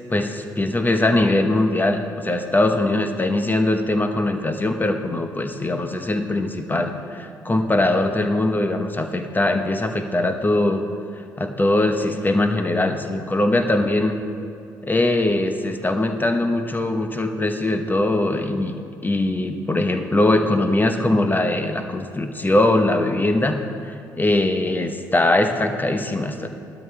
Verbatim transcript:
Pues pienso que es a nivel mundial, o sea, Estados Unidos está iniciando el tema con la inflación, pero como pues digamos es el principal comprador del mundo, digamos, afecta, empieza a afectar a todo, a todo el sistema en general. Sí, en Colombia también eh, se está aumentando mucho, mucho el precio de todo y, y, por ejemplo, economías como la de la construcción, la vivienda, eh, está estancadísima, está